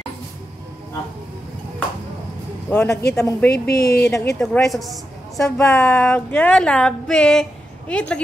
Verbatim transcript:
Oh, nakita mong baby, nakita og rice sabaw. Galabe. Eat lagi